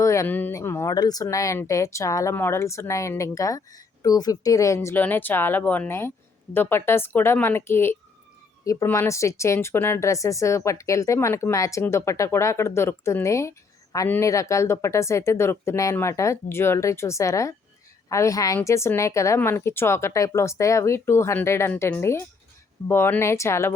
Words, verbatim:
ఎన్ని మోడల్స్ ఉన్నాయంటే చాలా మోడల్స్ ఉన్నాయండి. ఇంకా టూ ఫిఫ్టీ రేంజ్లోనే చాలా బాగున్నాయి. దుపట్టాస్ కూడా మనకి ఇప్పుడు మనం స్టిచ్ చేయించుకున్న డ్రెస్సెస్ పట్టుకెళ్తే మనకి మ్యాచింగ్ దుపట్టా కూడా అక్కడ దొరుకుతుంది. అన్ని రకాల దుపట్టాస్ అయితే దొరుకుతున్నాయి అన్నమాట. జ్యువెలరీ చూసారా, అవి హ్యాంగ్ చేసి ఉన్నాయి కదా, మనకి చోకర్ టైప్లో వస్తాయి. అవి టూ హండ్రెడ్ అంటండి. బాగున్నాయి, చాలా